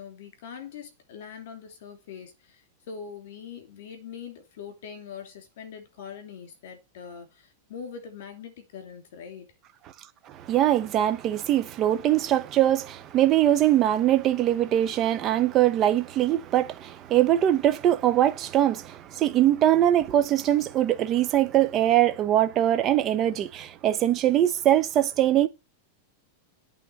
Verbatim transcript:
we can't just land on the surface. So we we need floating or suspended colonies that uh, move with the magnetic currents, right? Yeah, exactly. See, floating structures may be using magnetic levitation anchored lightly but able to drift to avoid storms. See, internal ecosystems would recycle air, water, and energy, essentially self sustaining.